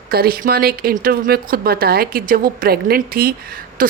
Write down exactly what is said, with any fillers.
करिश्मा ने एक इंटरव्यू में खुद बताया कि जब वो प्रेग्नेंट थी तो